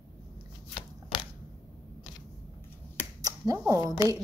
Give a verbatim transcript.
No, they